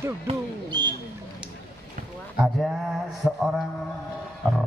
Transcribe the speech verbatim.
Ada seorang